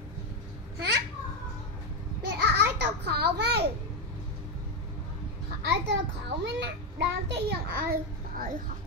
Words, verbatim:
hả? Biết ở tao khổ mấy ở tao khổ mấy nè đó chứ dân ơi ơi